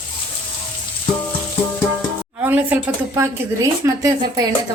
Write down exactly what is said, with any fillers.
ಆವಾಗಲೇ ಸ್ವಲ್ಪ ತುಪ್ಪ ಹಾಕಿದ್ರಿ, ಮತ್ತೆ ಸ್ವಲ್ಪ ಎಣ್ಣೆ